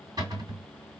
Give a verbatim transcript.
(no speech)